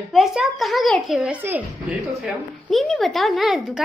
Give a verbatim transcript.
वैसे आप कहाँ गए थे वैसे? यही तो थे हम। नहीं नहीं बताओ ना, दुकान